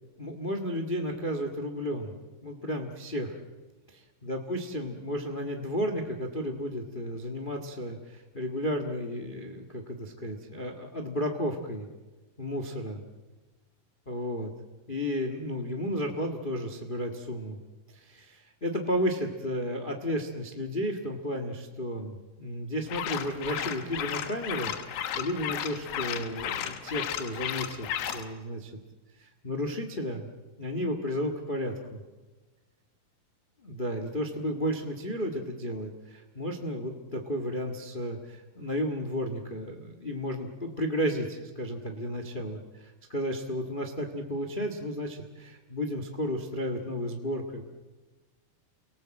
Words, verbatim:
Можно людей наказывать рублем. Вот прям всех. Допустим, можно нанять дворника, который будет э, заниматься регулярной, э, как это сказать, а- отбраковкой мусора. Вот. И ну, ему на зарплату тоже собирать сумму. Это повысит э, ответственность людей в том плане, что м, здесь смотри, можно рассчитывать либо на камеру, либо на то, что те, кто заметит э, значит, нарушителя, они его призовут к порядку. Да, для того, чтобы их больше мотивировать это делать, можно вот такой вариант с э, наемом дворника. Им можно п- пригрозить, скажем так, для начала. Сказать, что вот у нас так не получается, ну, значит, будем скоро устраивать новый сбор, как